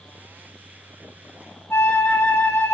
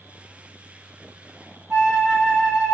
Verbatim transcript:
(no speech)